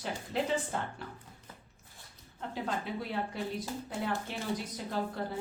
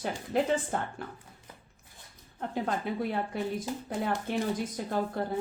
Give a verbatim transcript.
चलो let us start now. अपने partner को याद कर लीजिए, पहले आपके एनर्जीज चेकआउट कर रहे हैं।